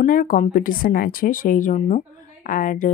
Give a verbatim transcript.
ওনার competition আছে সেই জন্য। আর